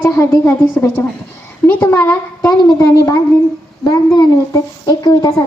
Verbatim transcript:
हार्दिक हार्दिक शुभेच्छा म्हणते. मी तुम्हाला त्या निमित्ताने बांधणी बांधण्यानिमित्त एक कविता